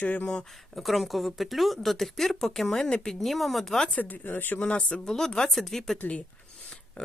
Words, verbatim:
Закручуємо кромкову петлю до тих пір, поки ми не піднімемо двадцять, щоб у нас було двадцять дві петлі.